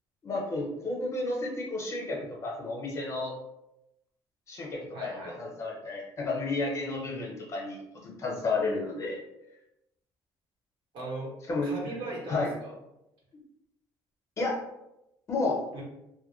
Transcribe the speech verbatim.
まあ、こう、広告載せて、こう、集客とか、そのお店の集客とかにこう、はいはい。携われたり、なんか売り上げの部分とかにこう携われるので、あの、しかも、紙媒体はい。ですか？いや、もう、